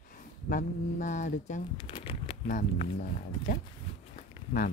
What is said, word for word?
맘마르짱 맘마르짱